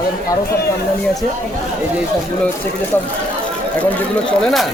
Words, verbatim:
আরও সব জামদানি আছে, এই যে সবগুলো হচ্ছে কি যে সব এখন যেগুলো চলে না